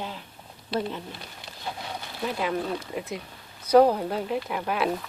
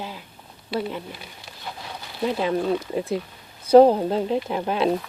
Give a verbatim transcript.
เบิ่งอันนั้นแม่ดำสิโซ่เบิ่งได้จ้าบ้าน